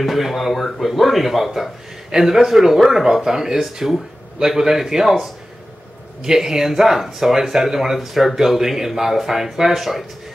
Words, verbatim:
doing a lot of work with learning about them. And the best way to learn about them is to, like with anything else, get hands-on. So I decided I wanted to start building and modifying flashlights.